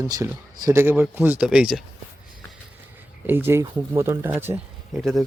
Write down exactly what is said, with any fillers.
ছিল সেটাকে এবার খুঁজতে হবে। এই যে এই যে এই হুক মতনটা আছে এটাতে